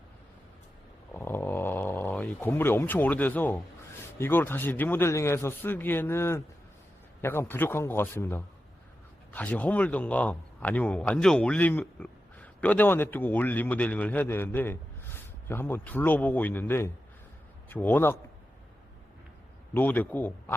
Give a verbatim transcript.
어, 이 건물이 엄청 오래돼서 이거를 다시 리모델링해서 쓰기에는 약간 부족한 것 같습니다. 다시 허물던가 아니면 완전 올림 뼈대만 냅두고 올 리모델링을 해야 되는데 한번 둘러보고 있는데 지금 워낙 노후됐고